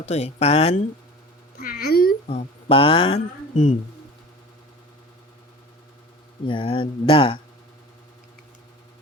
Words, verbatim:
对，板。板。Oh, ban. Hmm. Ya, da.